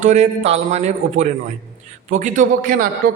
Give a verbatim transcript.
অন্তরের তালমানের ওপরে নয়। প্রকৃতপক্ষে নাট্য